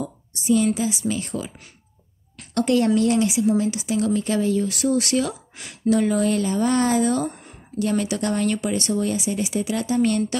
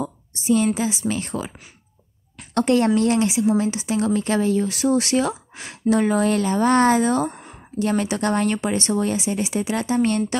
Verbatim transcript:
sientas mejor. Ok, amiga, en estos momentos tengo mi cabello sucio, no lo he lavado, ya me toca baño, por eso voy a hacer este tratamiento.